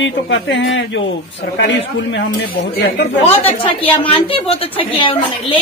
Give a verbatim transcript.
तो कहते हैं जो सरकारी स्कूल में हमने बहुत बहुत अच्छा किया, मानते बहुत अच्छा किया उन्होंने।